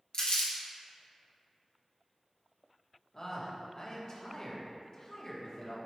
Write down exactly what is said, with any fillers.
Ah, I am tired. Tired with it all.